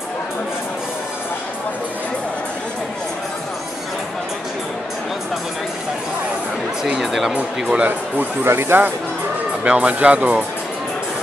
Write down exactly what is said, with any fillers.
Insegna della multiculturalità. Abbiamo mangiato